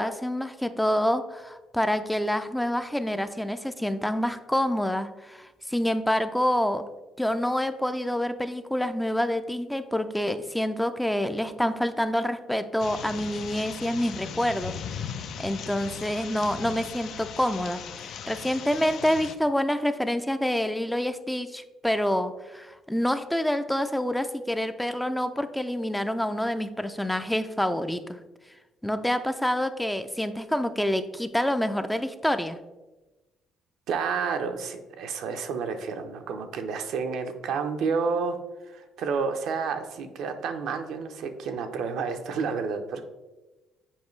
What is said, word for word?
hacen más que todo para que las nuevas generaciones se sientan más cómodas. Sin embargo, yo no he podido ver películas nuevas de Disney porque siento que le están faltando el respeto a mi niñez y a mis recuerdos. Entonces no, no me siento cómoda. Recientemente he visto buenas referencias de Lilo y Stitch, pero no estoy del todo segura si querer verlo o no porque eliminaron a uno de mis personajes favoritos. ¿No te ha pasado que sientes como que le quita lo mejor de la historia? Claro, sí, eso, eso me refiero, ¿no? Como que le hacen el cambio, pero, o sea, si queda tan mal, yo no sé quién aprueba esto, la verdad, porque